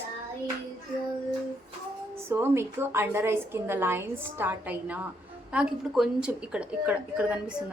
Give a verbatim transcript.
so మీకు under eyes కింద lines start అయినా నాకు ఇప్పుడు కొంచెం ఇక్కడ ఇక్కడ ఇక్కడ కనిపిస్తుంది